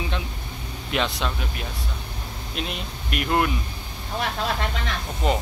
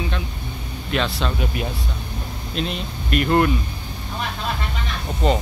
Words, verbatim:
kan biasa, udah biasa. Ini bihun. Awas, awas, air panas. Opo.